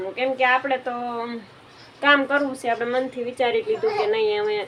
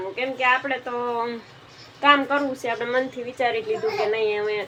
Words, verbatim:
કેમ કે આપણે તો કામ કરવું છે, આપણે મનથી વિચારી લીધું કે નહીં અમે